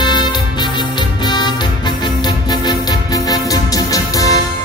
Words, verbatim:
(no speech)